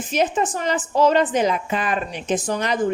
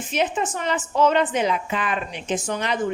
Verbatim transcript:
Manifiestas son las obras de la carne, que son adulaciones,